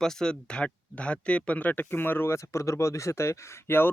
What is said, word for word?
जवळपास दहा दहा ते पंधरा टक्के मर रोगाचा प्रादुर्भाव दिसत आहे. यावर